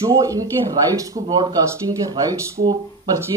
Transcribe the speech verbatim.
जो इनके राइट्स को, ब्रॉडकास्टिंग के राइट्स को परचेज